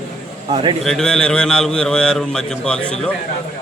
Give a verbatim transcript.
రెండు వేల ఇరవై నాలుగు ఇరవై ఆరు మద్యం పాలసీలో